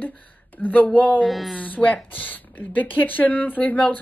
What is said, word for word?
the walls, mm. swept the kitchens with melted